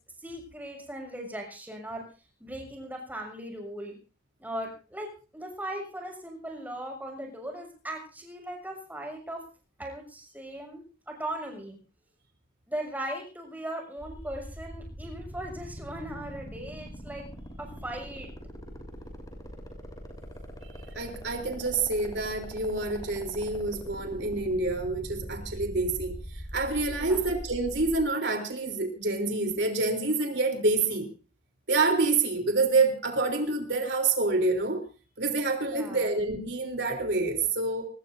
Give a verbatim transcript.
secrets and rejection, or breaking the family rule, or like the fight for a simple lock on the door is actually like a fight of, I would say, um, autonomy. The right to be your own person even for just one hour a day, it's like a fight. I, I can just say that you are a Gen Z who was born in India, which is actually Desi. I've Yeah. realized that Gen Zs are not actually Z- Gen Zs, they're Gen Zs and yet Desi. They are Desi because they're according to their household, you know, because they have to live there Yeah. and be in that way. So